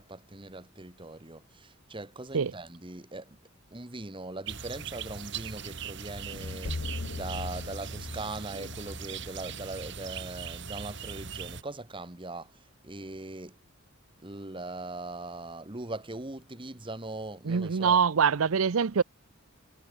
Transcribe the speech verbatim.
appartenere al territorio. Cioè, cosa Sì. intendi? Eh, un vino, la differenza tra un vino che proviene da- dalla Toscana e quello che della- dalla- da, da un'altra regione, cosa cambia? E l- l'uva che utilizzano, non lo Mm, so. No, guarda, per esempio.